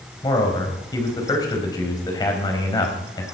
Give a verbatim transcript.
Moreover, he was the first of the Jews that had money enough, and